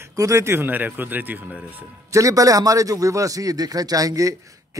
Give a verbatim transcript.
कुदरती हुनर है, कुदरती हुनर है सर। चलिए पहले हमारे जो व्यूअर्स ये देखना चाहेंगे